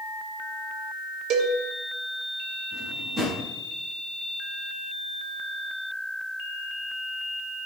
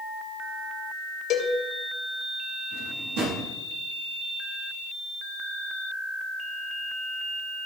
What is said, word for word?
(no speech)